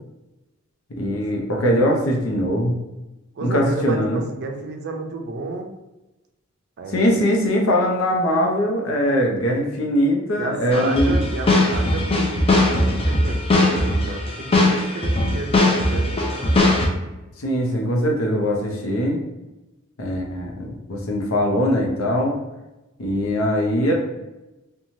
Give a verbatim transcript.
E qualquer dia eu assisto de novo. Com Nunca certeza, assistiu, mas não, tipo né? assim, Guerra Infinitas é muito bom. Sim, sim, Aí sim. Falando na Marvel, é, Guerra Infinita e a é um saga, e dos. a saga, pô, é, é, é perfeita. Você tem que ver três dias pra poder assistir. Sim, sim, com certeza eu vou assistir. É, você me falou, né, e tal. E aí.